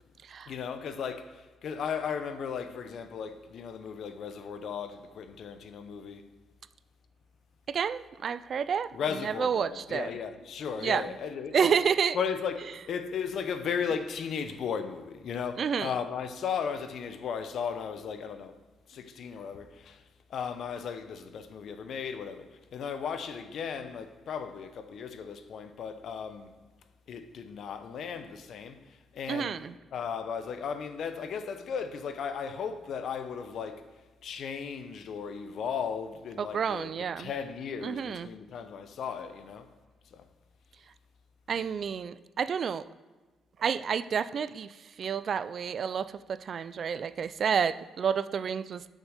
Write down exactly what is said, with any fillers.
You know, because like, cause I, I remember like, for example, like, do you know the movie like Reservoir Dogs, like the Quentin Tarantino movie? Again, I've heard it. Reservoir Never Dogs. watched Yeah, it. yeah, sure, yeah. Yeah. And It's like, but it's like it, it's like a very like teenage boy movie, you know. hmm Um, I saw it when I was a teenage boy. I saw it when I was like I don't know, sixteen or whatever. Um, I was like, this is the best movie ever made, whatever. And then I watched it again, like probably a couple of years ago at this point, but um, it did not land the same. And hmm uh, but I was like, I mean, that's I guess that's good because like I, I hope that I would have like changed or evolved in Or like the, grown, the yeah. ten years hmm between the times when I saw it, you know. So I mean, I don't know. I I definitely feel that way a lot of the times, right? Like I said, Lord of the Rings was